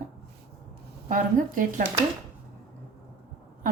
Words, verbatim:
பாருங்கள் கேட்லாக்கு